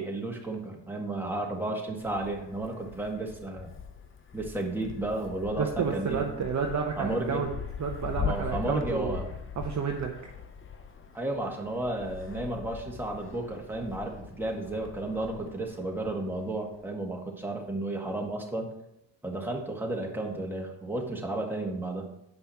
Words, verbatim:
يحلوش كونكر ايام أربعة وعشرين ساعه عليها، انما انا كنت فاهم لسه لسه جديد بقى، والواد بس اصلا بس كان ايه الواد الواد لعبك على امورجي. الاكونت الواد بقى لعبك ما على هو امورجي الاكونت هو وقفش ومدلك. ايوه ما عشان هو نايم أربعة وعشرين ساعه على البوكر، فاهم عارف بتتلعب ازاي والكلام ده، وانا كنت لسه بجرب الموضوع فاهم، وما كنتش اعرف انه ايه حرام اصلا، فدخلت وخد الاكونت في الاخر، وقلت مش هلعبها تاني من بعدها.